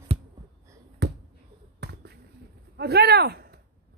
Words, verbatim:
Adrena!